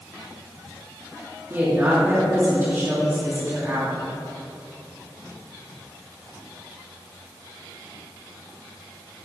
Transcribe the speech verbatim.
He had not yet risen to show his visitor out.